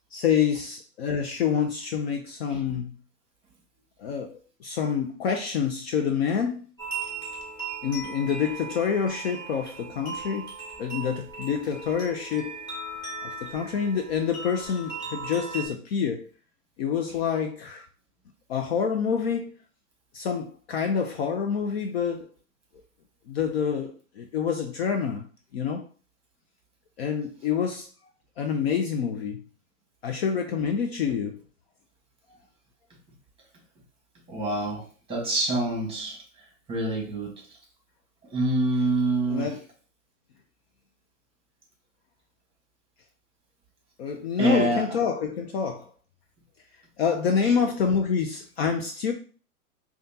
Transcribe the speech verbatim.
says uh, she wants to make some uh, some questions to the man in, in the dictatorship of the country, uh, in the dictatorship of the country, and the, and the person had just disappeared. It was like a horror movie, some kind of horror movie, but the the it was a drama, you know, and it was an amazing movie. I should recommend it to you. Wow, that sounds really good. Mm, Let uh, no, we can uh, talk. We can talk. Uh, the name of the movie is "I'm Still."